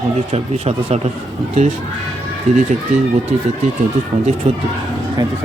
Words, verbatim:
পঁচিশ ছাব্বিশ সাতাশ আঠাশ উনত্রিশ তিরিশ একত্রিশ বত্রিশ তেত্রিশ চৌত্রিশ পঁয়ত্রিশ ছত্রিশ সাঁত্রিশ